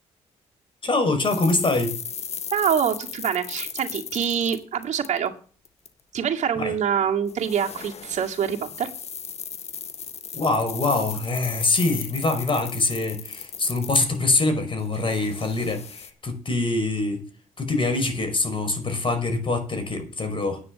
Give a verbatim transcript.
Ciao, ciao, come stai? Ciao, tutto bene? Senti, ti... a bruciapelo, ti va di fare un, Vai. un trivia quiz su Harry Potter? Wow, wow, eh, sì, mi va, mi va, anche se sono un po' sotto pressione perché non vorrei fallire tutti, tutti i miei amici che sono super fan di Harry Potter e che potrebbero